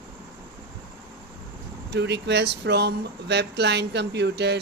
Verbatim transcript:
To request from web client computers